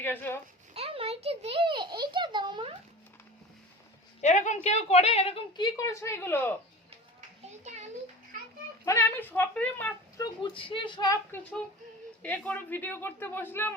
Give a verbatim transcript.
এরকম কেউ করে? এরকম কি করেছো এগুলো? মানে আমি সবে মাত্র গুছিয়ে সব কিছু এ করে ভিডিও করতে বসলাম,